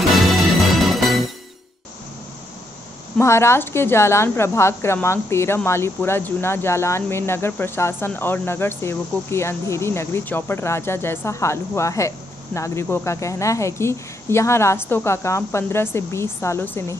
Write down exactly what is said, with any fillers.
महाराष्ट्र के जालान प्रभाग क्रमांक तेरह मालीपुरा जूना जालान में नगर प्रशासन और नगर सेवकों की अंधेरी नगरी चौपट राजा जैसा हाल हुआ है। नागरिकों का कहना है कि यहां रास्तों का काम पंद्रह से बीस सालों से नहीं